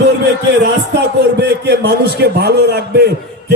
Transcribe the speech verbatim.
করবে, কে রাস্তা করবে, কে মানুষকে ভালো রাখবে।